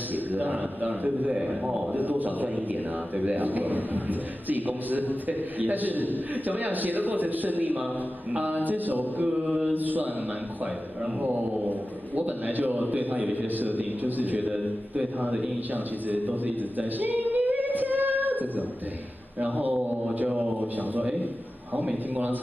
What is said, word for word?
写歌啊，当然，对不对？哦，这多少赚一点啊，对不对？自己公司，对。但是怎么样，写的过程顺利吗？啊、呃，这首歌算蛮快的。然后我本来就对它有一些设定，就是觉得对它的印象其实都是一直在心里跳这种，对。然后就想说，哎，好像没听过他唱。